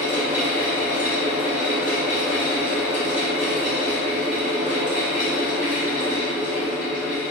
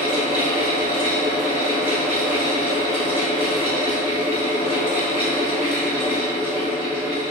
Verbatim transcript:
(no speech)